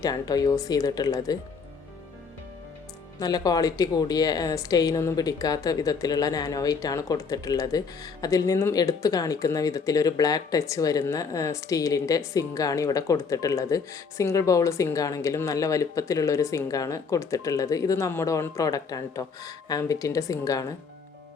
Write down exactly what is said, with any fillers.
ആണ് കേട്ടോ യൂസ് ചെയ്തിട്ടുള്ളത്. നല്ല ക്വാളിറ്റി കൂടിയ സ്റ്റെയിനൊന്നും പിടിക്കാത്ത വിധത്തിലുള്ള നാനോ വൈറ്റാണ് കൊടുത്തിട്ടുള്ളത്. അതിൽ നിന്നും എടുത്തു കാണിക്കുന്ന വിധത്തിലൊരു ബ്ലാക്ക് ടച്ച് വരുന്ന സ്റ്റീലിൻ്റെ സിങ്കാണ് ഇവിടെ കൊടുത്തിട്ടുള്ളത്. സിംഗിൾ ബൗൾ സിങ്കാണെങ്കിലും നല്ല വലുപ്പത്തിലുള്ളൊരു സിങ്കാണ് കൊടുത്തിട്ടുള്ളത്. ഇത് നമ്മുടെ ഓൺ പ്രോഡക്റ്റാണ് കേട്ടോ, ആംബിറ്റിൻ്റെ സിങ്കാണ്.